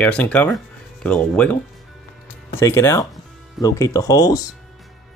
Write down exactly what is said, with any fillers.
Garrison cover, give it a little wiggle, take it out, locate the holes,